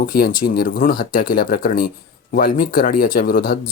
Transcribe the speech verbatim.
यांची निर्घृण हत्या केल्याप्रकरणी वाल्मिक कराड याच्या विरोधात